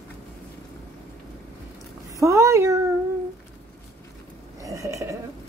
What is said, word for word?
Fire!